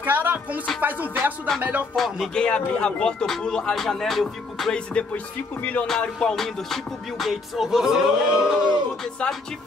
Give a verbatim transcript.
Cara, como se faz um verso da melhor forma. Ninguém abre a porta, eu pulo a janela, eu fico crazy, depois fico milionário com a Windows, tipo Bill Gates ou você. Oh! Porque sabe, te